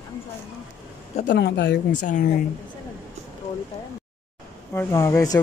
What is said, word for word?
Tatanong nga tayo kung saan yung alright mga guys, so